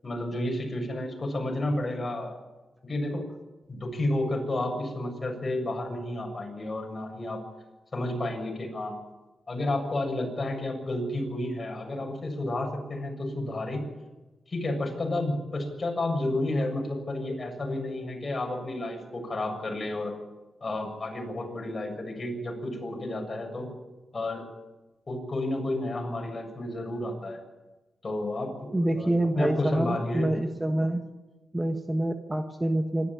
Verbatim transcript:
मतलब जो ये सिचुएशन है इसको समझना पड़ेगा, क्योंकि देखो दुखी होकर तो आप इस समस्या से बाहर नहीं आ पाएंगे और ना ही आप समझ पाएंगे कि हाँ, अगर आपको आज लगता है कि आप गलती हुई है, अगर आप उसे सुधार सकते हैं तो सुधारें। ठीक है, पश्चाताप पश्चाताप जरूरी है, मतलब पर ये ऐसा भी नहीं है कि आप अपनी लाइफ को खराब कर लें और अ, आगे बहुत बड़ी लाइफ है। देखिए जब कोई छोड़ के जाता है तो अ, को, कोई ना कोई नया हमारी लाइफ में जरूर आता है। तो आप अ, देखिए अपने आप भाई को साहब, संभालिए। मैं इस समय मैं इस समय आपसे मतलब